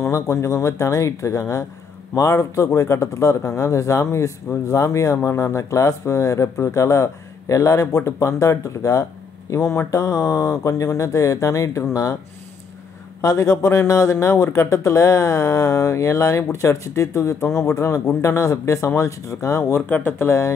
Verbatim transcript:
அவங்களாம் கொஞ்சம் கொஞ்சமாக திணறிட்டு இருக்காங்க. மாற்றக்கூடிய கட்டத்தில் தான் இருக்காங்க. அந்த ஜாமி ஜாம்பியமான அந்த கிளாஸ் ரெப்புக்கால எல்லாரையும் போட்டு பந்தாடிட்டுருக்கா. இவன் மட்டும் கொஞ்சம் கொஞ்சம் திணறிட்டு இருந்தான். அதுக்கப்புறம் என்ன ஆகுதுன்னா ஒரு கட்டத்தில் எல்லாரையும் பிடிச்சி அடிச்சுட்டு தூக்கி தொங்க போட்டுறான். அந்த குண்டனை அப்படியே சமாளிச்சுட்டு இருக்கான். ஒரு கட்டத்தில்